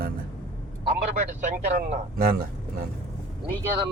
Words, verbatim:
అంబర్పేట శంకరన్న నాన్న నాన్న నీకేదన్నా